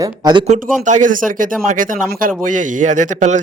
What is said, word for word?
అది కొట్టుకొని తాగేసేసరికి అయితే మాకైతే నమ్మకాలు పోయాయి. అదైతే పిల్లలు